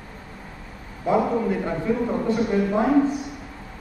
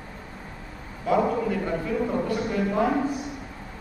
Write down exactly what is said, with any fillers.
برضه من ألفين وتلتاشر جايد لاينز